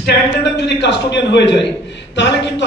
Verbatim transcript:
standard যদি custodian হয়ে যায় তাহলে কিন্তু